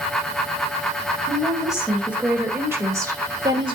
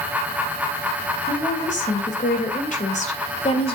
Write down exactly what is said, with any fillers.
You will listen with greater interest than is